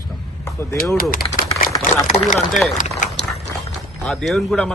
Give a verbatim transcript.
so దేవుడు మళ్ళీ అప్పుడు కూడా అంటే ఆ దేవుని కూడా